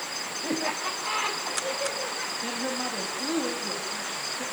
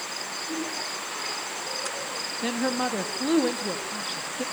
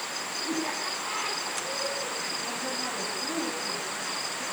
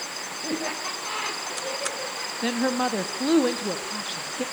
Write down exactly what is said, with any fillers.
Then her mother flew into a passion.